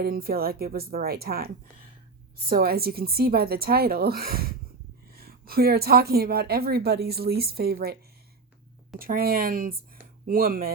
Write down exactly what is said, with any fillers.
I didn't feel like it was the right time. So as you can see by the title, we are talking about everybody's least favorite trans woman.